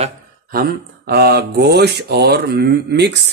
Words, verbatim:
हम गोश्त और मिक्स